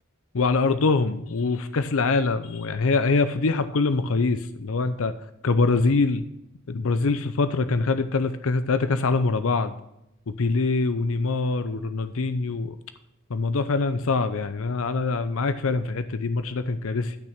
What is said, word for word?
وعلى ارضهم وفي كاس العالم، ويعني هي هي فضيحه بكل المقاييس. اللي هو انت كبرازيل، البرازيل في فتره كان خدت ثلاث كاس ثلاثه كاس عالم ورا بعض، وبيليه ونيمار ورونالدينيو. فالموضوع فعلا صعب يعني. انا انا معاك فعلا في الحته دي، الماتش ده كان كارثي.